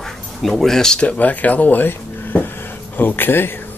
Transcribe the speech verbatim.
Nobody has to step back out of the way. Okay.